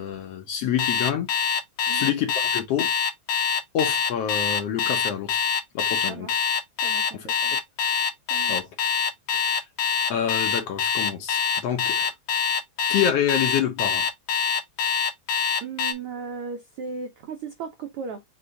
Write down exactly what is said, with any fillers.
euh, celui qui gagne, celui qui part plus tôt, offre euh, le café à l'autre, la prochaine ronde. En fait. Ah, okay. euh, D'accord, je commence. Donc, qui a réalisé Le Parrain? Hum, euh, C'est Francis Ford Coppola.